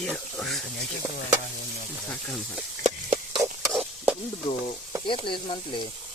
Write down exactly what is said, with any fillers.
Iya, ternyata itu lah yang makan. Ini bro, at least monthly.